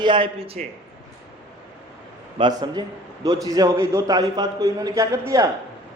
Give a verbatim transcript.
आपी छे। बात समझे? दो चीजें हो गई, दो तारीफात को इन्होंने क्या कर दिया,